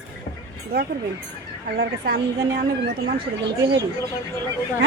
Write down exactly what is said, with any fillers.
দোয়া করবেন আল্লাহর কাছে আমি জানি অনেক মতো মানুষের জন্য দিয়ে